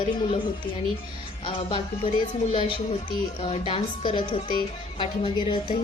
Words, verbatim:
बरी मुलं होती आणि बाकी बरेच मुलं अशी होती डान्स करत होते. पाठीमागे रथही